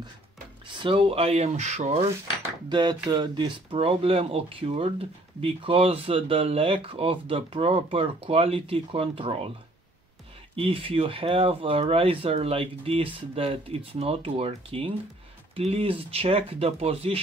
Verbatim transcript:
So I am sure that uh, this problem occurred because uh, the lack of the proper quality control. If you have a riser like this that it's not working, please check the position